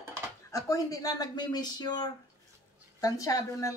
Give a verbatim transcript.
Ako hindi na nagme-measure. Tansyado na lang.